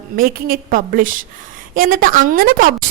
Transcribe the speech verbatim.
Making it publish. എന്നിട്ട് അങ്ങനെ publish